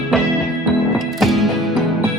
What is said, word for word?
(no speech)